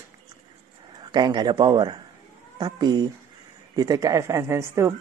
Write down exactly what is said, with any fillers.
kayak nggak ada power. Tapi di T K F Enhance itu